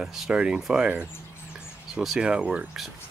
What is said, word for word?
starting fire. So we'll see how it works.